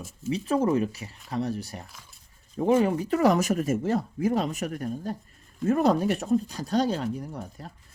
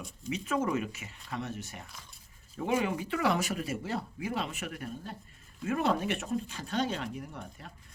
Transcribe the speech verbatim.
위쪽으로 이렇게 감아주세요. 요걸 밑으로 감으셔도 되고요, 위로 감으셔도 되는데 위로 감는 게 조금 더 탄탄하게 감기는 것 같아요.